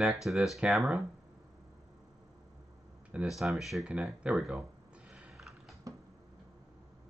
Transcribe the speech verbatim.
Connect to this camera, and this time it should connect. There we go.